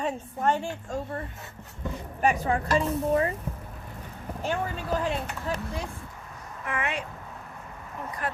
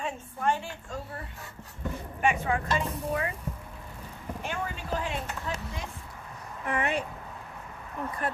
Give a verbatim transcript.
Go ahead and slide it over back to our cutting board. And we're going to go ahead and cut this. Alright. I'll cut